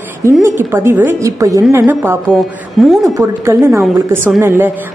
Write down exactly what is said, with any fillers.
இன்னைக்கு பதிவு இப்ப என்னன்னு பார்ப்போம். மூணு பொருட்கள்னு நான் உங்களுக்கு சொன்னேன்ல,